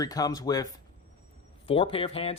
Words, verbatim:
It comes with four pair of hands